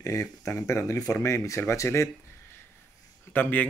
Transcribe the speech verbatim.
Eh, están esperando el informe de Michelle Bachelet. También